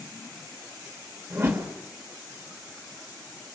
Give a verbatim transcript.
(no speech)